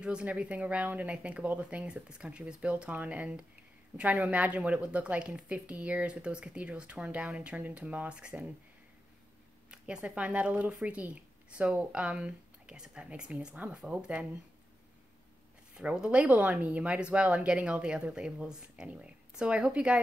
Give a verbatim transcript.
and everything around, and I think of all the things that this country was built on, and I'm trying to imagine what it would look like in fifty years with those cathedrals torn down and turned into mosques, and yes, I find that a little freaky. So, um, I guess if that makes me an Islamophobe, then throw the label on me. You might as well. I'm getting all the other labels anyway. So I hope you guys